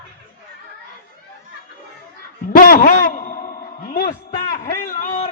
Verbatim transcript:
Bohong, mustahil orang